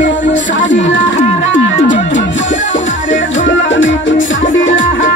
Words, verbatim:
साड़ी लहरा